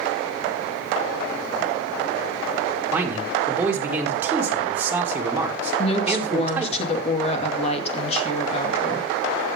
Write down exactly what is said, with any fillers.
Finally, the boys began to tease him with saucy remarks. Notes forged to the aura of light and cheer about her.